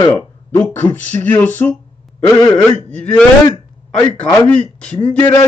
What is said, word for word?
야, 너 급식이었어? 에에에 이래? 아이 감히 김계란